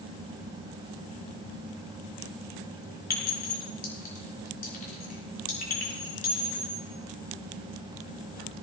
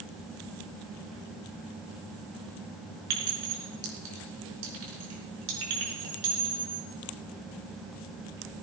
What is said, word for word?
(no speech)